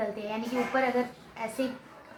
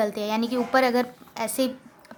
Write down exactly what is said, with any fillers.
चलते हैं, यानी कि ऊपर अगर ऐसे